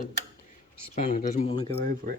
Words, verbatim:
Spanish doesn't want to go over it.